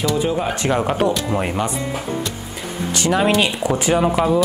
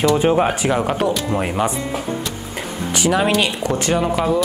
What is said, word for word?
表情が違うかと思います。ちなみにこちらの株は